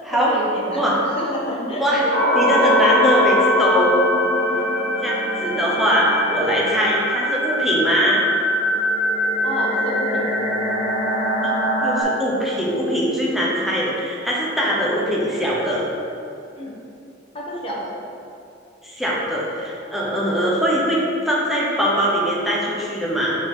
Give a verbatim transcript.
还有哇哇，你的很难的，每次都这样子的话，我来猜，它是物品吗？哦，是物品。哦，又是物品，物品最难猜的，它是大的物品，小的。嗯，它是小的。小的，呃呃，会会放在包包里面带出去的吗？